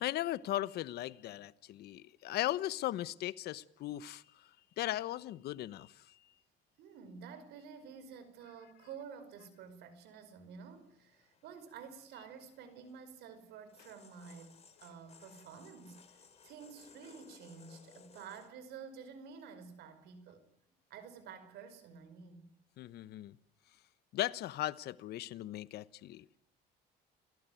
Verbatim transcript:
I never thought of it like that actually. I always saw mistakes as proof that I wasn't good enough. Hmm, that belief is at the core of this perfectionism, you know. Once I started spending my self-worth from my uh, performance, things really changed. A bad result didn't mean I was bad people. I was a bad person, I mean. Hmm. That's a hard separation to make actually.